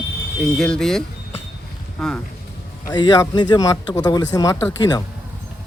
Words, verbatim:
Angle দিয়ে। হ্যাঁ, এই যে আপনি যে মাঠটার কথা বলেছেন, মাঠটার কি নাম?